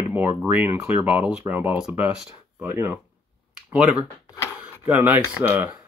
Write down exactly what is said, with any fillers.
More green and clear bottles. Brown bottles the best, but you know, whatever. Got a nice uh,